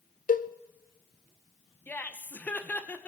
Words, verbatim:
Yes.